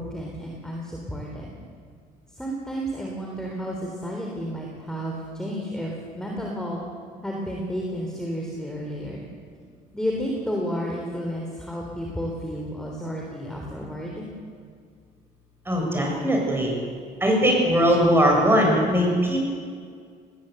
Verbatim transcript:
broken and unsupported. Sometimes I wonder how society might have changed if mental health had been taken seriously earlier. Do you think the war influenced how people view authority afterward? Oh, definitely. I think World War One made people